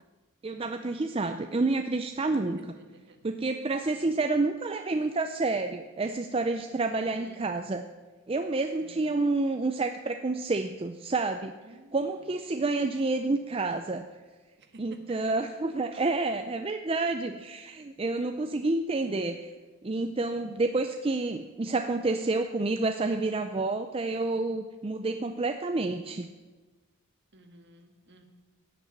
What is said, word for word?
Eu dava até risada. Eu não ia acreditar nunca. Porque, para ser sincera, eu nunca levei muito a sério essa história de trabalhar em casa. Eu mesmo tinha um, um certo preconceito, sabe? Como que se ganha dinheiro em casa? Então, é, é verdade. Eu não consegui entender. Então, depois que isso aconteceu comigo, essa reviravolta, eu mudei completamente. Uhum, uhum.